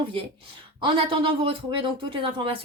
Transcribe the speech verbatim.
janvier. En attendant, vous retrouverez donc toutes les informations